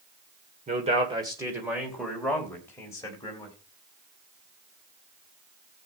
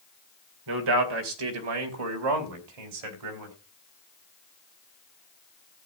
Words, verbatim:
No doubt I stated my inquiry wrongly, Kane said grimly.